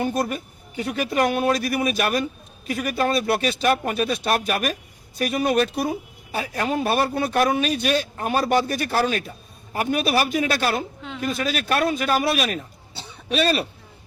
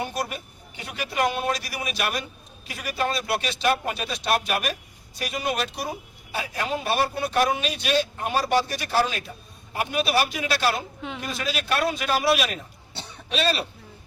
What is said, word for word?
করবে, কিছু ক্ষেত্রে অঙ্গনওয়াড়ি দিদিমণি যাবেন, কিছু ক্ষেত্রে আমাদের ব্লকের স্টাফ, পঞ্চায়েতের স্টাফ যাবে, সেই জন্য ওয়েট করুন। আর এমন ভাবার কোনো কারণ নেই যে আমার বাদ গেছে কারণ এটা, আপনিও তো ভাবছেন এটা কারণ, কিন্তু সেটা যে কারণ সেটা আমরাও জানি না, বুঝে গেল।